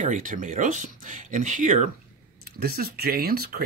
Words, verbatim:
cherry tomatoes. And here, this is Jane's